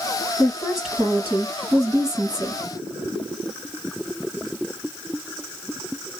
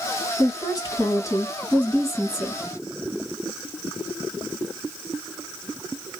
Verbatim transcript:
The first quality was decency.